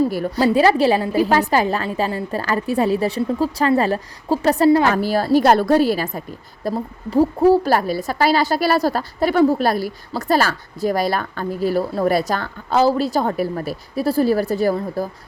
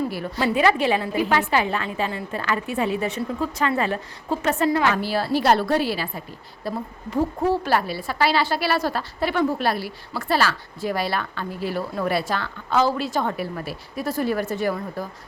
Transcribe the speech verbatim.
गेलो. मंदिरात गेल्यानंतर पास काढला आणि त्यानंतर आरती झाली, दर्शन पण खूप छान झालं, खूप प्रसन्न. आम्ही निघालो घरी येण्यासाठी. तर मग भूक खूप लागलेली, सकाळी नाश्ता केलाच होता तरी पण भूक लागली. मग चला जेवायला आम्ही गेलो नवऱ्याच्या आवडीच्या हॉटेलमध्ये. तिथं चुलीवरचं जेवण होतं.